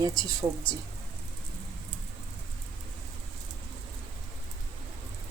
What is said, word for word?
নিয়েছি সবজি।